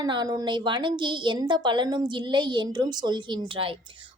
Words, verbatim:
நான் உன்னை வணங்கி எந்த பலனும் இல்லை என்றும் சொல்கின்றாய்.